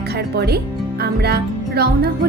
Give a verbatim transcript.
পরীক্ষার পরে আমরা রওনা হলাম